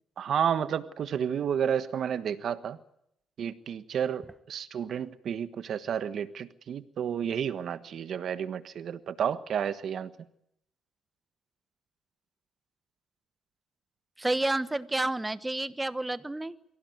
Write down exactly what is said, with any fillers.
हाँ, मतलब कुछ रिव्यू वगैरह इसका मैंने देखा था कि टीचर स्टूडेंट पे ही कुछ ऐसा रिलेटेड थी, तो यही होना चाहिए जब हैरी मेट सेजल। बताओ क्या है सही आंसर। सही आंसर क्या होना चाहिए, क्या बोला तुमने?